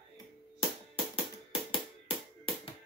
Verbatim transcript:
(no speech)